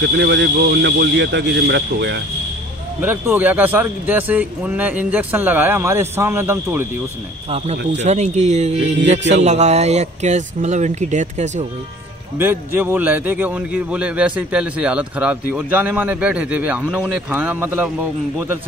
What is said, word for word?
कितने बजे वो उनने बोल दिया था कि ये मृत हो गया है? मृत हो गया का सर, जैसे उनने इंजेक्शन लगाया हमारे सामने दम तोड़ दी उसने। आपने अच्छा। पूछा नहीं कि ये इंजेक्शन लगाया या कैसे, मतलब इनकी डेथ कैसे हो गई? वे जो बोल रहे थे कि उनकी बोले वैसे ही पहले से हालत खराब थी और जाने माने बैठे थे वे, हमने उन्हें खाना मतलब बोतल से